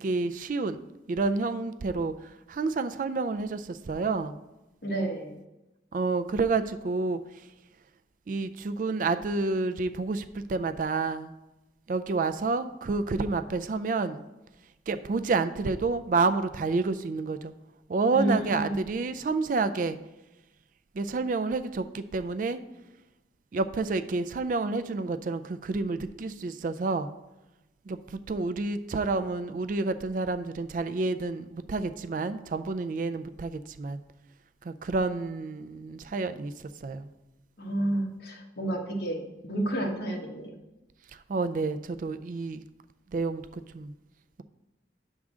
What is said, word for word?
쉬운 이런 형태로 항상 설명을 해줬었어요. 네. 어 그래가지고 이 죽은 아들이 보고 싶을 때마다 여기 와서 그 그림 앞에 서면 이렇게 보지 않더라도 마음으로 다 읽을 수 있는 거죠. 워낙에 음. 아들이 섬세하게 설명을 해줬기 때문에 옆에서 이렇게 설명을 해주는 것처럼 그 그림을 느낄 수 있어서 보통 우리처럼은 우리 같은 사람들은 잘 이해는 못하겠지만 전부는 이해는 못하겠지만 그러니까 그런 사연이 있었어요. 아, 뭔가 되게 뭉클한 사연이네요. 어, 네. 저도 이 내용 듣고 좀